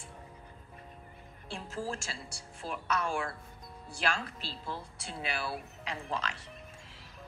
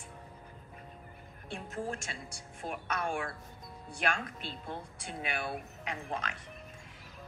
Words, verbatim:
important for our young people to know and why.